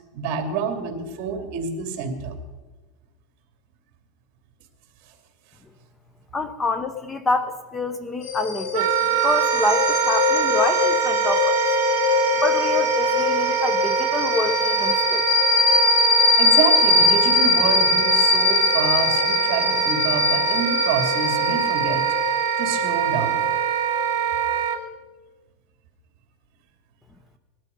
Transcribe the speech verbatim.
background when the phone is the center. And honestly, that scares me a little because life is happening right in front of us. But we are busy living a digital version instead. Exactly, the digital world moves so fast, we try to keep up, but in the process, we forget to slow down.